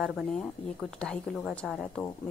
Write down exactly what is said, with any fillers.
बने हैं। ये कुछ ढाई किलो का अचार है तो